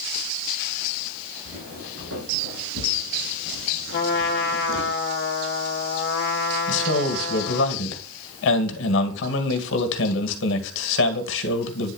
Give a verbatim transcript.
Shows were provided, and an uncommonly full attendance the next Sabbath showed the